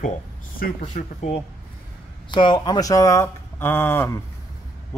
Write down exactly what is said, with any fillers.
Cool, super, super cool. So I'm gonna shut up. Um,